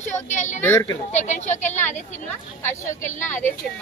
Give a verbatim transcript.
షోకి వెళ్ళినా సెకండ్ షోకి వెళ్ళినా అదే సినిమా, ఫస్ట్ షోకి వెళ్ళినా అదే సినిమా.